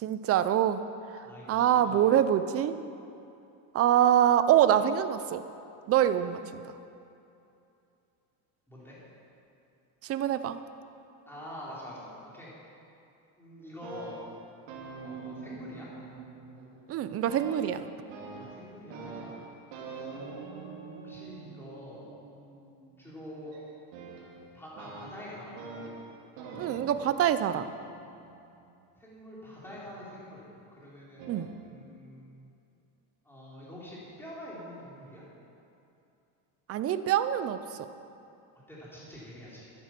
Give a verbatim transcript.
진짜로? 아, 뭘 해보지? 아, 어, 나 생각났어. 너 이거 못 맞춘다. 뭔데? 질문해봐. 아, 맞아, 맞아. 오케이. 음, 이거, 어, 생물이야? 응, 이거 생물이야. 아, 생물이야. 어, 혹시 이거 주로 바, 아, 바다에 살아? 응, 이거 바다에 살아. 생물, 바다에 사는 생물. 그러면은, 응. 음, 어, 이거 혹시 뼈가 있는 동물이야? 아니, 뼈는 없어. 어때? 나 진짜 예리하지?